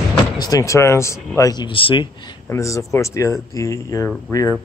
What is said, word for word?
This thing turns like you can see, and this is of course the, uh, the your rear